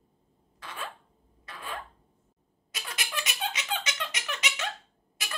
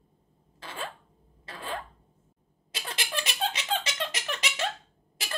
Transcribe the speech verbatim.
(no speech)